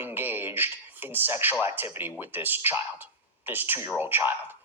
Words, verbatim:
engaged in sexual activity with this child, this two-year-old child.